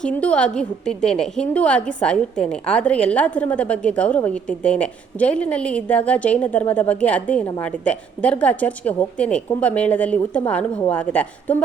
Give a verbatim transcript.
ಹಿಂದೂ ಆಗಿ ಹುಟ್ಟಿದ್ದೇನೆ, ಹಿಂದೂ ಆಗಿ ಸಾಯುತ್ತೇನೆ, ಆದರೆ ಎಲ್ಲಾ ಧರ್ಮದ ಬಗ್ಗೆ ಗೌರವ ಇಟ್ಟಿದ್ದೇನೆ. ಜೈಲಿನಲ್ಲಿ ಇದ್ದಾಗ ಜೈನ ಧರ್ಮದ ಬಗ್ಗೆ ಅಧ್ಯಯನ ಮಾಡಿದ್ದೆ. ದರ್ಗಾ ಚರ್ಚ್ಗೆ ಹೋಗ್ತೇನೆ. ಕುಂಭಮೇಳದಲ್ಲಿ ಉತ್ತಮ ಅನುಭವ ಆಗಿದೆ. ತುಂಬಾ